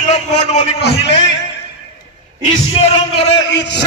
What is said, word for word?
code बोली कहिले ईश्वरंगर इच्छा